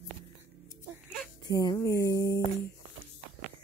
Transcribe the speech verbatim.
甜蜜。